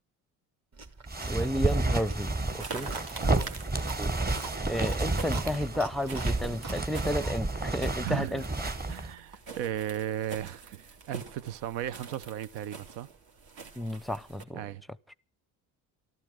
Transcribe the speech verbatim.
ويليام هارفي. اوكي آه، امتى انتهت بقى حرب الفيتنام؟ انت سألتني ابتدت امتى؟ انتهت امتى؟ آه، ألف وتسعمية وخمسة وسبعين تقريبا، صح؟ مم، صح مظبوط، ايوه. شاطر.